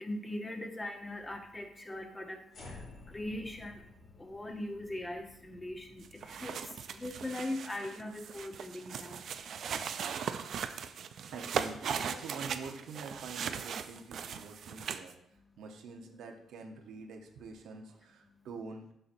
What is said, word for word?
interior designer, architecture, product creation all use A I simulation. It helps visualize idea before building them. Absolutely. So one more thing I find interesting is emotional care. Machines that can read expressions, tone,